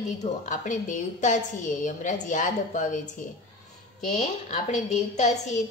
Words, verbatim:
લીધો, આપણે દેવતા છીએ. યમરાજ યાદ અપાવે છે કે આપણે દેવતા છીએ